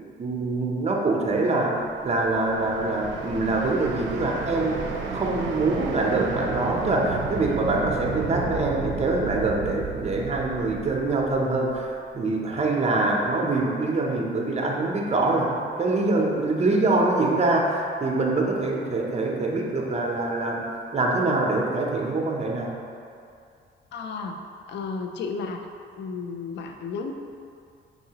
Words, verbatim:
Ừm, nó cụ thể là là là là là, ừm, là vấn đề gì? Tức là em không muốn là lớn bạn đó, tức là cái việc mà bạn đó sẽ tương tác với em để kéo em lại gần để để hai người chơi với nhau thân hơn, thì hay là nó vì một lý do gì? Bởi vì là anh muốn biết rõ là cái lý do lý do nó diễn ra thì mình mới có thể thể thể thể biết được là là là làm thế nào để cải thiện cái mối quan hệ này. À, ờ, chuyện là, ừm, bạn nhắn